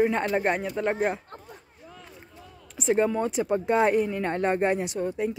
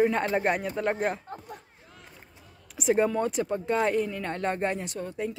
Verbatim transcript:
Inaalagaan niya talaga. Sa gamot, sa pagkain, inaalaga niya. So, thank you.